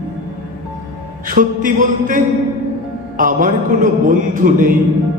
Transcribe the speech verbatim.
সত্যি বলতে আমার কোনো বন্ধু নেই।